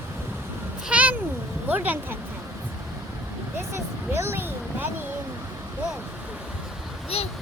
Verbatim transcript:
ten, more than ten times. This is really many in this. This,